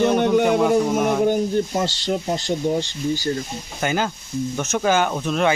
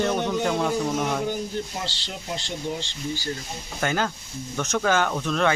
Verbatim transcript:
ওজন কেমন আছে মনে হয় পাঁচশো পাঁচশো দশ বিশ এরকম, তাই না? দর্শক ওজনের